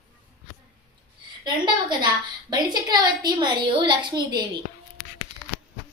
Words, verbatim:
రెండవ కథ బలిచక్రవర్తి మరియు లక్ష్మీదేవి.